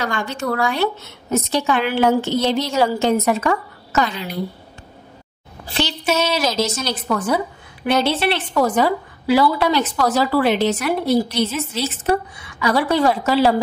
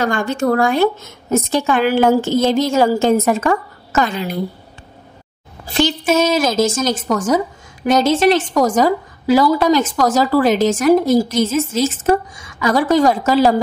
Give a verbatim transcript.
प्रभावित हो रहा है, इसके कारण लंग ये भी एक लंग कैंसर का कारण है। फिफ्थ है radiation exposure. Radiation exposure, long term exposure to radiation increases risk. अगर कोई वर्कर लंबे